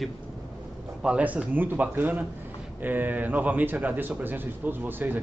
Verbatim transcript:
palestras muito bacana. É, novamente agradeço a presença de todos vocês aqui.